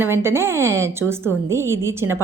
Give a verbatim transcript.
వెంటనే చూస్తూ ఉంది. ఇది చిన్న